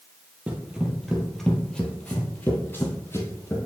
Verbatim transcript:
(no speech)